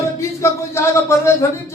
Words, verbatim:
बीच का कोई जाएगा परवेज हनीफ